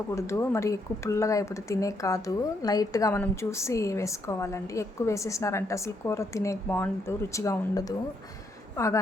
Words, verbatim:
కూడదు, మరి ఎక్కువ పుల్లగా అయిపోతే తినే కాదు. లైట్గా మనం చూసి వేసుకోవాలండి. ఎక్కువ వేసేసినారంటే అసలు కూర తినే బాగుండదు, రుచిగా ఉండదు. బాగా